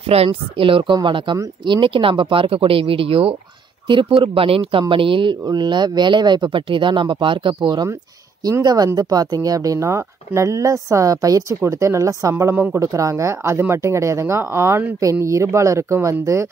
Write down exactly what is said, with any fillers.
Friends எல்லோருக்கும் வணக்கம். இன்றைக்கி நம்ம பார்க்கக்கூடிய வீடியோ திருப்பூர் பனியன் கம்பெனியில் உள்ள வேலைவாய்ப்பு பற்றி தான் நம்ம பார்க்க போகிறோம். இங்கே வந்து பார்த்தீங்க அப்படின்னா நல்ல ச பயிற்சி கொடுத்து நல்ல சம்பளமும் கொடுக்குறாங்க. அது மட்டும் கிடையாதுங்க, ஆண் பெண் இருபாலருக்கும் வந்து